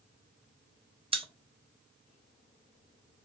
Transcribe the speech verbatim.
(no speech)